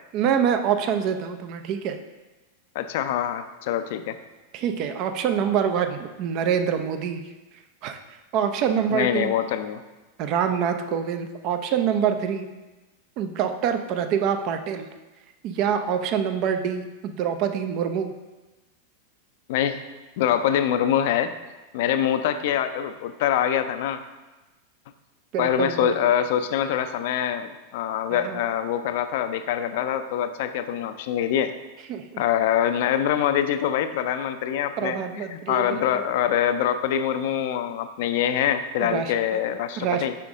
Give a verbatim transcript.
मैं मैं ऑप्शन देता हूँ तुम्हें, ठीक है? अच्छा हाँ हाँ चलो ठीक है। ठीक है, option number one Narendra Modi, option number नहीं टू नहीं वो तो नहीं। Ramnath Kovind, option number three doctor Pratibha Patil, या option number D Draupadi Murmu. भाई द्रौपदी मुर्मू है। मेरे मुंह तक ये उत्तर आ गया था ना, पर मैं बिल्कुल सो, बिल्कुल। अ, सोचने में थोड़ा समय अ, व- हाँ। अ, वो कर रहा था, बेकार कर रहा था, तो अच्छा किया तुमने ऑप्शन दे दिए। अ, नरेंद्र मोदी जी तो भाई प्रधानमंत्री हैं अपने। प्रधानमंत्री और द्रौ, है। और द्रौपदी मुर्मू अपने ये हैं फिलहाल के राष्ट्रपति, राष्ट्रपति। राष्ट्र